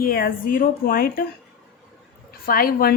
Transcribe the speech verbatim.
ये है zero point five one